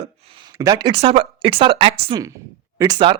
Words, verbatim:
that it's our it's our action, it's our